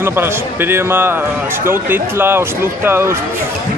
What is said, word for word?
Bara byrjum að skjóta illa og slúta,